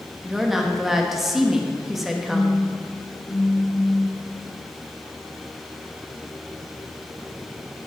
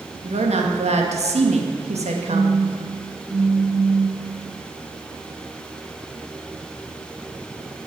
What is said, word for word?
"You're not glad to see me," he said calmly.